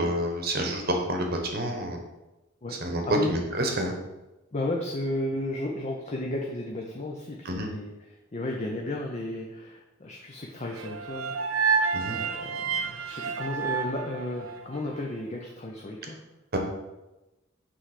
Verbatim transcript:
heu, si un jour je dois reprendre le bâtiment, heu, Ouais. c'est un Ah endroit qui oui. m'intéresserait, hein. Bah, ouais, parce que je j'ai rencontré des gars qui faisaient des bâtiments aussi et Mmh mh. puis et ouais, ils gagnaient bien les ah, je sais plus ceux qui travaillent sur les toits là. Mmh mh. Heu, je sais plus comment, heu, ma heu, comment on appelle les gars qui travaillent sur les toits?